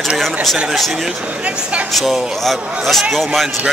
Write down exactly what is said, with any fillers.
graduate one hundred percent of their seniors. So I, that's the goal of mine.